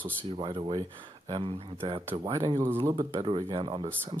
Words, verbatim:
see right away um, that the wide angle is a little bit better again on the Samsung